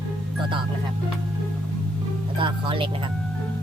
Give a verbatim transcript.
ตัวตอกนะครับแล้วก็ค้อนเล็กนะครับ